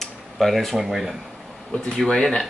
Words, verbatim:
But I just went weighed in. What did you weigh in at?